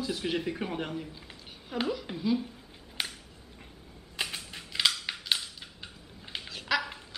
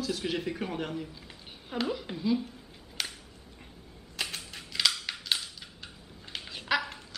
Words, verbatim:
C'est ce que j'ai fait cuire en dernier. Ah bon? Mmh.